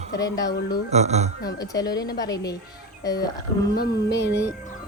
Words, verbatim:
ഇത്ര ഉണ്ടാവുള്ളൂ. ചിലവർ തന്നെ പറയില്ലേ ഉമ്മ ഉമ്മയാണ്